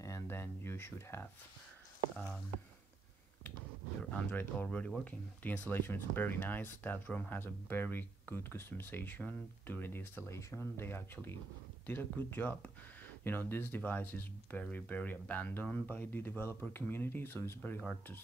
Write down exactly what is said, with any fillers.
and then you should have um, your Android already working. The installation is very nice. That ROM has a very good customization during the installation. They actually did a good job. You know, this device is very very abandoned by the developer community, so it's very hard to